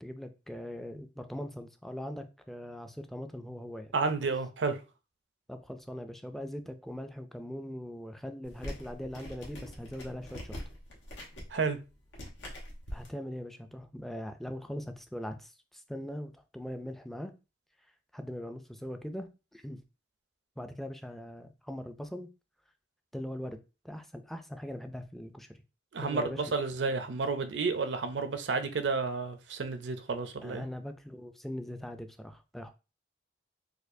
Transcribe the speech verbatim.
تجيب لك آه، برطمان صلصه، او لو عندك آه، عصير طماطم هو هو يعني. عندي اه حلو. طب خلصانه يا باشا، وبقى زيتك وملح وكمون وخل، الحاجات العاديه اللي عندنا دي، بس هزود عليها شويه شطه. حلو. هتعمل ايه يا باشا؟ هتروح آه، الاول خالص هتسلق العدس، تستنى وتحط ميه بملح معاه لحد ما يبقى نص سوا كده. وبعد كده يا باشا حمر البصل، ده اللي هو الورد، ده احسن احسن حاجه انا بحبها في الكشري. تبدا احمر يا باشا. البصل ازاي؟ احمره بدقيق ولا احمره بس عادي كده في سنة زيت خلاص ولا ايه؟ انا باكله في سن الزيت عادي بصراحه، بحب